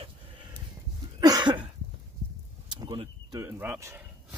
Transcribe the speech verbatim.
I'm going to do it in wraps.